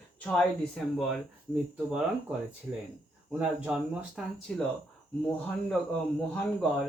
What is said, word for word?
ছয় ডিসেম্বর মৃত্যুবরণ করেছিলেন। ওনার জন্মস্থান ছিল মোহন মোহনগড়